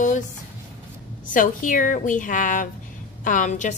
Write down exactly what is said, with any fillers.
So here we have um, just